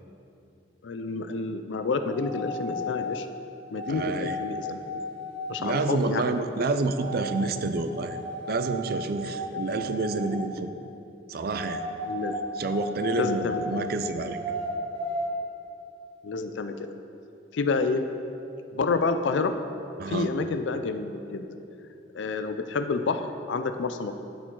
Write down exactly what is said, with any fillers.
الم ال ما أنا باقول لك مدينة الألفمية اسمها يا باشا، مدينة آه. الألفمية سنة، مش لازم عاصمة يعني. والله لازم اخدها في الليسته دي والله، لازم امشي اشوف الألف بيزنة دي من فوق صراحه يعني. لازم شوقتني، لازم لازم تعمل ما اكذب عليك. لازم تعمل كده. في بقى إيه، برّه بقى القاهرة في اها أماكن بقى جميلة جدًا. آآ لو بتحب البحر عندك مرسى مطروح.